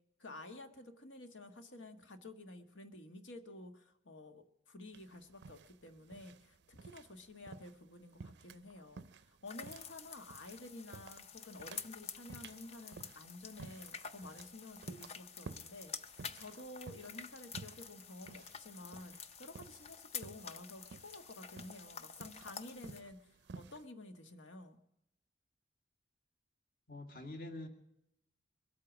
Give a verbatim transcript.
그 아이한테도 큰일이지만 사실은 가족이나 이 브랜드 이미지에도 어, 불이익이 갈 수밖에 없기 때문에 특히나 조심해야 될 부분인 것 같기는 해요. 어느 행사나 아이들이나 혹은 어르신들이 참여하는 행사는 안전에 더 많은 신경을 기울일 수밖에 없는데 저도 이런 행사를 기억해본 경험이 없지만 여러 가지 신경 쓸 게 너무 많아서 피곤할 것 같기는 해요. 막상 당일에는 어떤 기분이 드시나요? 어, 당일에는